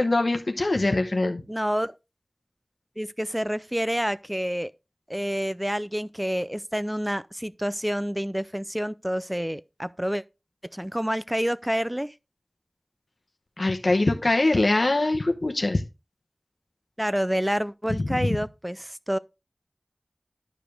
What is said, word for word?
No había escuchado ese refrán. No, es que se refiere a que eh, de alguien que está en una situación de indefensión, todos se aprovechan, como al caído caerle. Al caído caerle, ay, juepuchas. Claro, del árbol caído, pues todos